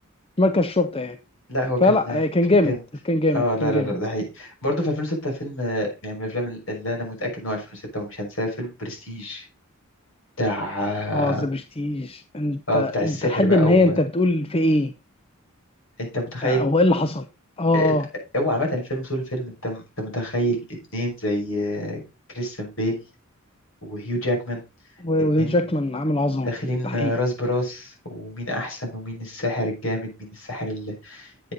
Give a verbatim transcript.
مركز شرطة يعني. لا هو كان فلا آه، كان كان جامد، كان كان جامد اه كان لا لا لا جامد. ده حقيقي. برضه في ألفين وستة فيلم آه، يعني من الافلام اللي انا متاكد ان هو ألفين وستة ومش هنساه، فيلم برستيج بتاع اه ذا اه برستيج، انت آه، بتاع انت السحر لحد بقى النهاية انت و... بتقول في ايه؟ انت آه، متخيل؟ هو ايه اللي حصل؟ اه آه، هو عامة الفيلم طول الفيلم انت انت متخيل اتنين زي آه، كريستيان بيل وهيو جاكمان، وهيو اتنين جاكمان عامل عظمة، ده داخلين آه، حقيقي. راس براس، ومين احسن ومين الساحر الجامد، مين الساحر